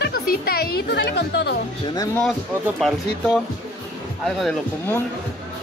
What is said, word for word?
Otra cosita ahí, tú dale con todo. Tenemos otro parcito, algo de lo común.